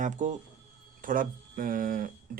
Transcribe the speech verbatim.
आपको थोड़ा